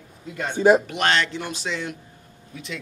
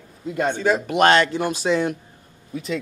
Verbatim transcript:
We got See that? black, you know what I'm saying? We take